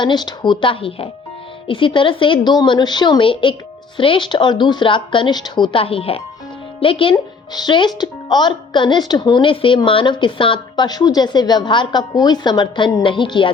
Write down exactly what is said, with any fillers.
कनिष्ठ होता ही है। इसी तरह से दो मनुष्यों में एक श्रेष्ठ और दूसरा कनिष्ठ होता ही है, लेकिन श्रेष्ठ और कनिष्ठ होने से मानव के साथ पशु जैसे व्यवहार का कोई समर्थन नहीं किया